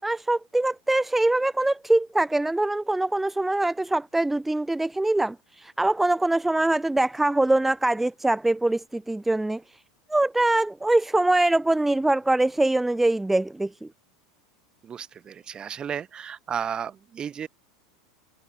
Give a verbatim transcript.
আ সত্যি করতে সেইভাবে কোনো ঠিক থাকে না। ধরুন কোনো, কোনো সময় হয়তো সপ্তাহে দুই তিন টে দেখে নিলাম। আবার কোনো, কোনো সময় হয়তো দেখা হলো না কাজের চাপে, পরিস্থিতির জন্যে। তো ওটা ওই সময়ের উপর নির্ভর করে সেই অনুযায়ী দে দেখি। বুঝতে পেরেছি। আসলে আ এই যে